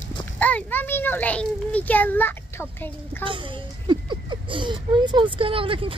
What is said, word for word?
Oh, Mummy's not letting me get a laptop in, can we? We're supposed to go and have a look in